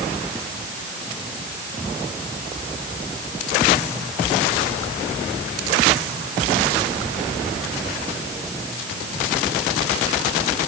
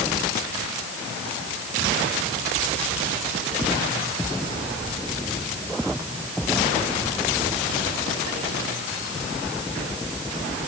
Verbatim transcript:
(no speech)